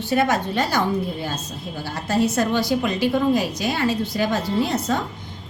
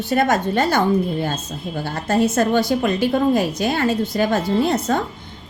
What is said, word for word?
दुसऱ्या बाजूला लावून घेऊया असं. हे बघा, आता हे सर्व असे पलटी करून घ्यायचे आणि दुसऱ्या बाजूने असं